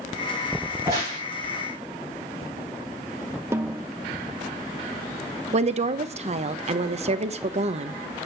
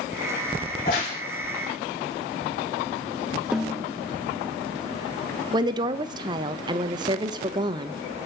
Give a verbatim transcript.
When the door was tiled, and when the servants were gone,